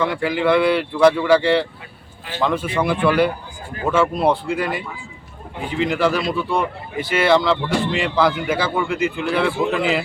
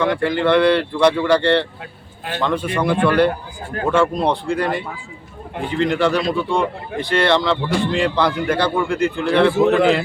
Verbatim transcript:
সঙ্গে ফ্রেন্ডলিভাবে যোগাযোগ রাখে, মানুষের সঙ্গে চলে, ভোটার কোনো অসুবিধে নেই। বিজেপি নেতাদের মতো তো এসে আমরা ভোটের সময় পাঁচ দিন দেখা করবে দিয়ে চলে যাবে ভোটটা নিয়ে,